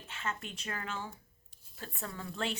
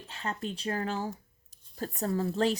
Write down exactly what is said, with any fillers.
happy journal. Put some lace